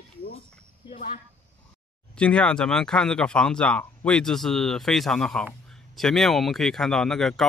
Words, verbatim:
今天啊，咱们看这个房子啊，位置是非常的好。前面我们可以看到那个高。